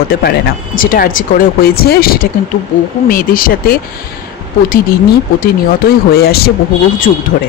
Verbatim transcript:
হতে পারে না। যেটা আরজি করে হয়েছে সেটা কিন্তু বহু মেয়েদের সাথে প্রতিদিনই প্রতিনিয়তই হয়ে আসছে বহু বহু যুগ ধরে।